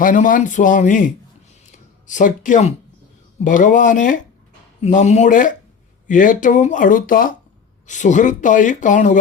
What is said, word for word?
ഹനുമാൻ സ്വാമി സഖ്യം ഭഗവാനെ നമ്മുടെ ഏറ്റവും അടുത്ത സുഹൃത്തായി കാണുക.